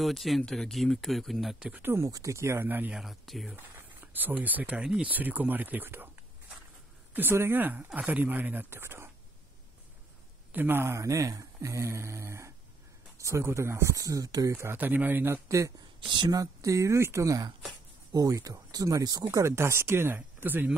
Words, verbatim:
幼稚園というか義務教育になっていくと、目的やら何やらっていう、そういう世界に刷り込まれていくと。でそれが当たり前になっていくと。でまあね、えー、そういうことが普通というか当たり前になってしまっている人が多いと。つまりそこから出し切れない。要するに